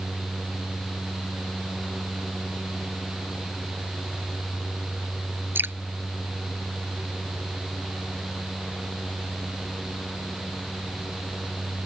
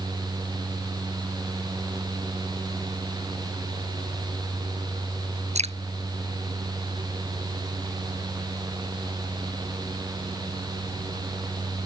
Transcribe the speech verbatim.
(no speech)